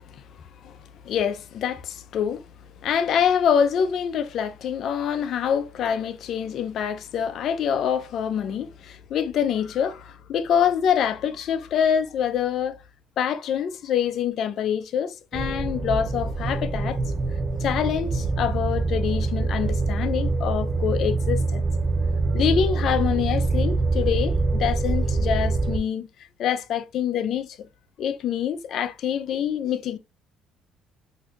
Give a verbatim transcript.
Yes, that's true. And I have also been reflecting on how climate change impacts the idea of harmony with the nature because the rapid shift is weather patterns, raising temperatures, and loss of habitats challenge our traditional understanding of coexistence. Living harmoniously today doesn't just mean respecting the nature. It means actively mitigating